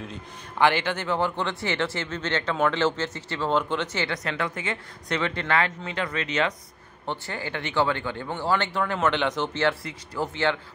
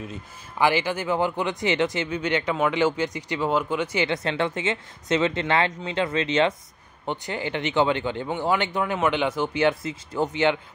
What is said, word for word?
আর এটা যে ব্যবহার করেছি এটা হচ্ছে এবিবির একটা মডেল ওপিআর সিক্সটি ব্যবহার করেছি। এটা সেন্ট্রাল থেকে সেভেন্টি নাইন মিটার রেডিয়াস হচ্ছে এটা রিকভারি করে এবং অনেক ধরনের মডেল আছে ওপিআর সিক্সটি ওপিআর